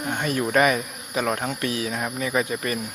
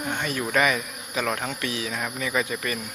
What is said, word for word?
ให้อยู่ได้ตลอดทั้งปีนะครับนี่ก็จะเป็น